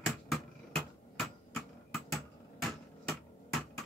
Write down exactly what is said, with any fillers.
(no speech)